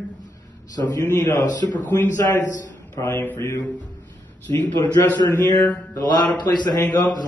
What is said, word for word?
So if you need a super queen size, probably ain't for you. So you can put a dresser in here, but a lot of place to hang up.